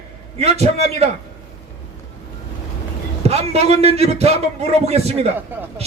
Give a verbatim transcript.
요청합니다. 밥 먹었는지부터 한번 물어보겠습니다.